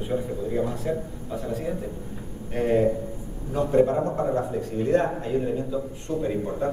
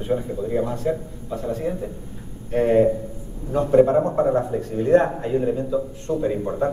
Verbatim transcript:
que podríamos hacer, pasa a la siguiente. Eh, nos preparamos para la flexibilidad. Hay un elemento súper importante.